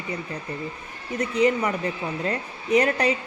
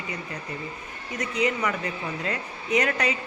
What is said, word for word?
ಅಂತ ಹೇಳ್ತೇವೆ. ಇದಕ್ಕೆ ಏನು ಮಾಡಬೇಕು ಅಂದರೆ ಏರ್ ಟೈಟ್